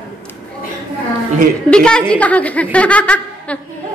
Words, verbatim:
विकास जी कहाँ गए?